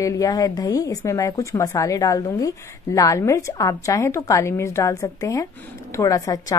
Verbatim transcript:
ले लिया है दही, इसमें मैं कुछ मसाले डाल दूंगी। लाल मिर्च, आप चाहें तो काली मिर्च डाल सकते हैं, थोड़ा सा